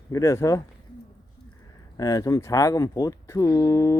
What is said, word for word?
그래서 좀 작은 보트